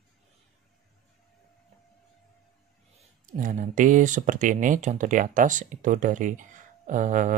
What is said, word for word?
Nah, nanti seperti ini contoh di atas itu dari eh,